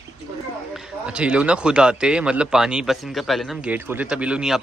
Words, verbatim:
अच्छा ये लोग ना खुद आते हैं, मतलब पानी बस इनका पहले ना हम गेट खोलते तब ये लोग नहीं आ